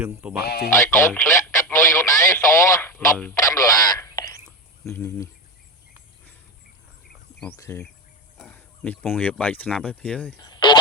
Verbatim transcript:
riêng tổ bạc chứ ai có lẹ cắt lôi luôn ấy số đọc trăm là nè nè nè ok nè phong hiệp bảy snap ấy phía